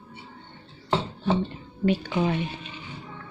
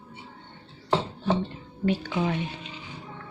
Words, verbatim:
make oil.